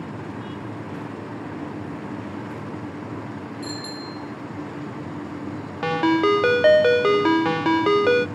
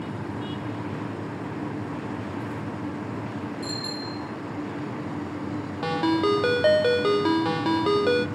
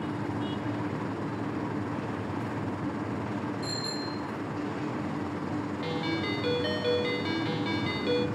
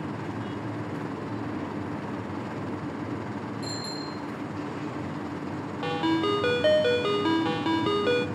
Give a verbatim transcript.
(no speech)